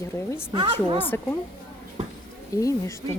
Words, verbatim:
гривень з начосиком і між штанами.